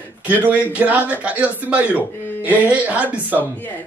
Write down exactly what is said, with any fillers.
Kido e kirade ka yo simairo. Eh hadi samu.